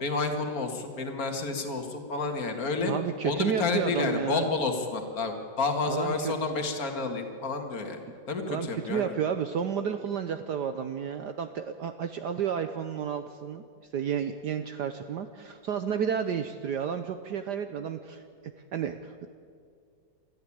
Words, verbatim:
Benim iPhone'um olsun, benim Mercedes'im olsun falan yani. Öyle. Abi o da kötü mü bir tane yapıyor değil adam yani. Bol ya? bol olsun hatta abi. Daha fazla Adam varsa kötü. ondan beş tane alayım falan diyor yani. Tabii Adam kötü kötü yapıyor abi. yapıyor abi. Son model kullanacak tabii adam ya. Adam te- a- aç alıyor iPhone'un on altısını. İşte yeni, yeni çıkar çıkmaz. Sonrasında bir daha değiştiriyor. Adam çok bir şey kaybetmiyor. Adam e, hani